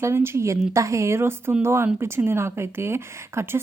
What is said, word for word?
నుంచి ఎంత హెయిర్ వస్తుందో అనిపించింది నాకైతే. కట్ చేసి